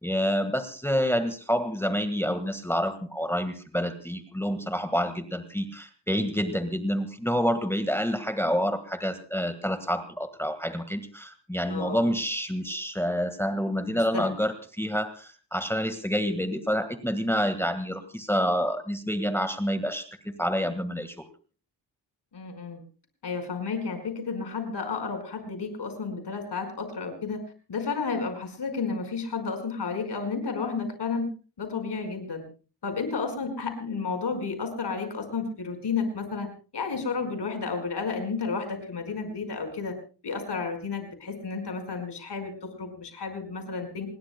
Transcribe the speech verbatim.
يا بس يعني صحابي وزمايلي أو الناس اللي أعرفهم أو قرايبي في البلد دي كلّهم بصراحة بُعاد جدًا، في بعيد جدًا، جدًا، وفي اللي هو برضه بعيد أقل حاجة أو أقرب حاجة س آآ ثلاث ساعات بالقطر أو حاجة، ما كانش يعني الموضوع آه، مش مش آه، سهل، والمدينة مش اللي أنا سهل. أجّرت فيها عشان أنا لسه جاي بادئ، فنقيت مدينة يعني رخيصة نسبيًا عشان ما يبقاش التكلفة عليّا قبل ما ألاقي شغل. إمم، إمم. أيوه فاهماك، يعني فكرة إن حد أقرب حد ليك أصلًا بثلاث ساعات قطر أو كده، ده فعلًا هيبقى محسسك إن ما فيش حد أصلًا حواليك أو إن أنت لوحدك فعلًا، ده طبيعي جدًا. طب أنت أصلًا ه الموضوع بيأثّر عليك أصلًا في روتينك مثلًا، يعني شعورك بالوحدة أو بالقلق إن أنت لوحدك في مدينة جديدة أو كده، بيأثّر على روتينك، بتحس إن أنت مثلًا مش حابب تخرج، مش حابب مثلًا تنج